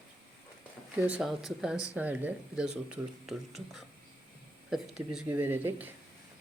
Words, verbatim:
Göz altı penslerle biraz oturtturduk. Hafif de büzgü vererek